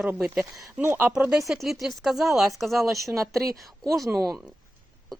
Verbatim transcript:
робити. Ну, а про десять літрів сказала, а сказала, що на три кожну